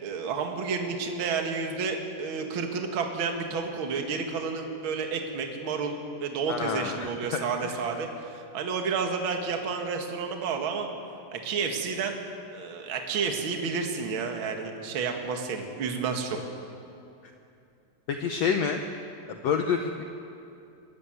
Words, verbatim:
Eee, hamburgerin içinde yani yüzde eee, kırkını kaplayan bir tavuk oluyor. Geri kalanı böyle ekmek, marul ve domates eşliğinde Ha. oluyor sade sade. Hani o biraz da belki yapan restorana bağlı ama ya K F C'den eee, ya K F C'yi bilirsin ya. Yani şey yapmaz seni, üzmez çok. Peki şey mi? Ya Burger King